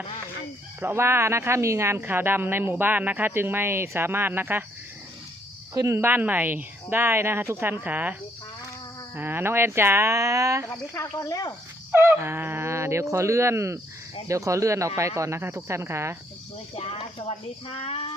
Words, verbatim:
เพราะว่านะคะมีงานขาวดำในหมู่บ้านนะคะจึงไม่สามารถนะคะขึ้นบ้านใหม่ได้นะคะทุกท่านค่ะอ่าน้องแอนจ๋าสวัสดีค่ะก่อนเร็วอ่าเดี๋ยวขอเลื่อนเดี๋ยวขอเลื่อนออกไปก่อนนะคะทุกท่านค่ะสวัสดีค่ะ